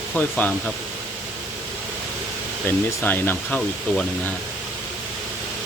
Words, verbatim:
ค่อยฟาร์มครับเป็นมิสไซนำเข้าอีกตัวหนึ่งนะฮะ